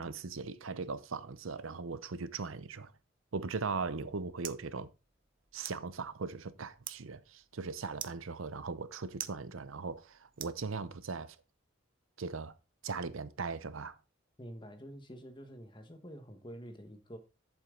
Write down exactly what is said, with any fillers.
让自己离开这个房子，然后我出去转一转。我不知道你会不会有这种想法或者是感觉，就是下了班之后，然后我出去转一转，然后我尽量不在这个家里边待着吧。明白，就是其实就是你还是会有很规律的一个